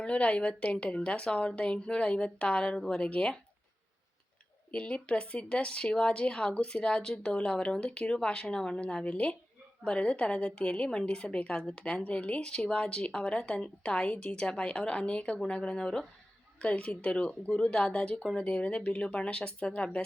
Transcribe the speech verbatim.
ಏಳ್ನೂರ ಐವತ್ತೆಂಟರಿಂದ ಸಾವಿರದ ಎಂಟುನೂರ ಐವತ್ತಾರರವರೆಗೆ ಇಲ್ಲಿ ಪ್ರಸಿದ್ಧ ಶಿವಾಜಿ ಹಾಗೂ ಸಿರಾಜುದ್ದೌಲಾ ಅವರ ಒಂದು ಕಿರು ಭಾಷಣವನ್ನು ನಾವಿಲ್ಲಿ ಬರೆದು ತರಗತಿಯಲ್ಲಿ ಮಂಡಿಸಬೇಕಾಗುತ್ತದೆ. ಅಂದರೆ ಇಲ್ಲಿ ಶಿವಾಜಿ ಅವರ ತನ್ ತಾಯಿ ಜೀಜಾಬಾಯಿ ಅವರು ಅನೇಕ ಗುಣಗಳನ್ನು ಅವರು ಕಲಿತಿದ್ದರು. ಗುರು ದಾದಾಜಿ ಕೊಂಡದೇವರಿಂದ ಬಿಲ್ಲು ಬಾಣ ಶಸ್ತ್ರಾಸ್ತ್ರ ಅಭ್ಯಾಸ